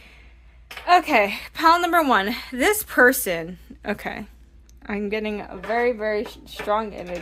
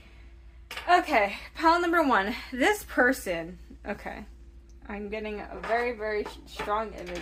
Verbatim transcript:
Okay, pile number one. This person, okay, I'm getting a very, very strong image